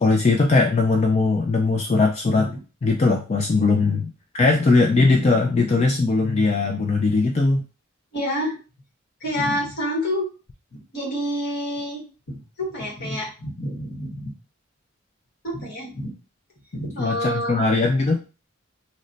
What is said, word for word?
polisi itu kayak nemu-nemu nemu surat-surat gitu loh, pas sebelum kayak tulis dia ditu- ditulis sebelum dia bunuh diri gitu. Ya, kayak sekarang tuh jadi apa ya, kayak apa ya? Semacam Uh, pelarian gitu.